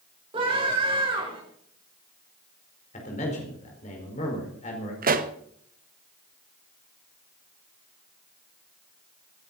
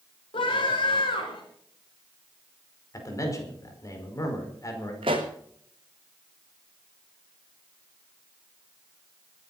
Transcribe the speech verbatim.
At the mention of that name, a murmur of admiration.